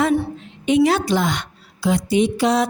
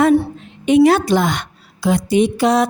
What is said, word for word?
Ingatlah ketika